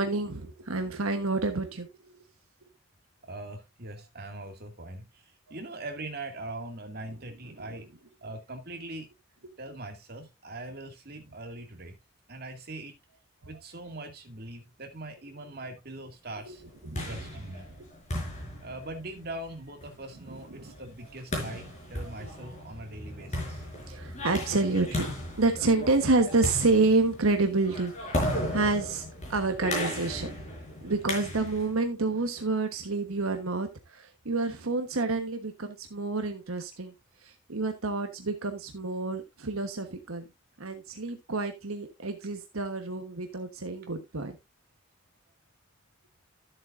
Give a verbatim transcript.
Morning. I'm fine. What about you? Uh, yes, I am also fine. You know, every night around uh, nine thirty, I uh, completely tell myself I will sleep early today, and I say it with so much belief that my even my pillow starts trusting me. Uh, but deep down, both of us know it's the biggest lie tell myself on a daily basis. Absolutely. That sentence has the same credibility as our conversation. Because the moment those words leave your mouth, your phone suddenly becomes more interesting. Your thoughts becomes more philosophical and sleep quietly exits the room without saying goodbye.